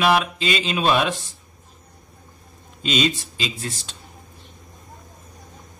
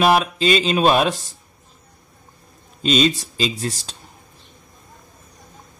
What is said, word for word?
our A inverse is exist.